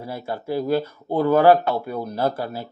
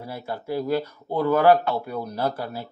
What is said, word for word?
करते हुए उर्वरक का उपयोग न करने